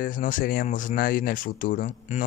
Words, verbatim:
no seríamos nadie en el futuro, no